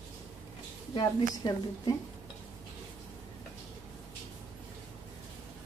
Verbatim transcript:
Garnish कर देते हैं।